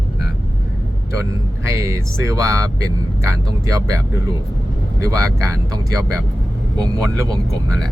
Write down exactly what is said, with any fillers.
นะจนให้ชื่อว่าเป็นการท่องเที่ยวแบบดูรูปหรือว่าการท่องเที่ยวแบบวงมนหรือวงกลมนั่นแหละ